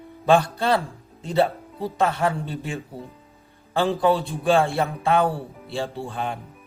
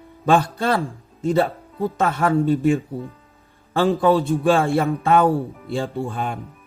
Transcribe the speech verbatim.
bahkan tidak kutahan bibirku. Engkau juga yang tahu ya Tuhan.